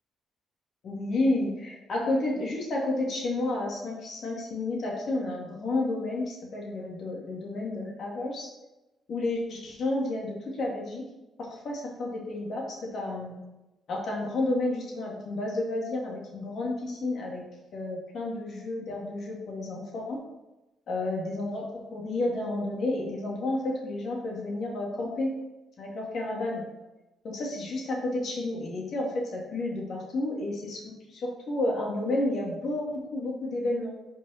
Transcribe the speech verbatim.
Oui, à côté de juste à côté de chez moi, à cinq-cinq-six minutes à pied, on a un grand domaine qui s'appelle le do le domaine de Havers, où les gens viennent de toute la Belgique, parfois certains des Pays-Bas, parce que tu as un alors tu as un grand domaine justement avec une base de loisirs, avec une grande piscine, avec, heu, plein de jeux, d'aires de jeux pour les enfants, heu, des endroits pour courir, des randonnées et des endroits en fait où les gens peuvent venir, heu, camper avec leur caravane. Donc ça, c'est juste à côté de chez nous et l'été, en fait, ça pullule de partout et c'est sout surtout, heu, un domaine où il y a beaucoup, beaucoup d'événements.